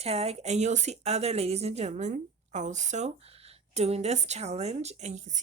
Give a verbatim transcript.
tag, and you'll see other ladies and gentlemen also doing this challenge, and you can see